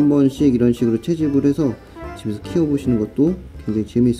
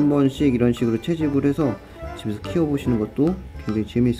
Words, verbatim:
한 번씩 이런 식으로 채집을 해서 집에서 키워보시는 것도 굉장히 재미있을